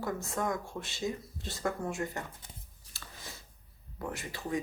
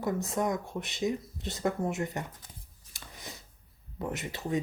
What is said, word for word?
comme ça accroché. Je sais pas comment je vais faire. Bon, je vais trouver